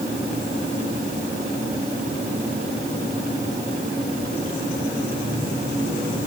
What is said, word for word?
(no speech)